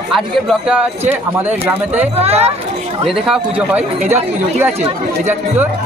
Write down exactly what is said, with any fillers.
আজকের ব্লগটা হচ্ছে আমাদের গ্রামেতে একটা রেঁধে খাওয়া পুজো হয়, এজাত পুজো, ঠিক আছে? এজাত পুজো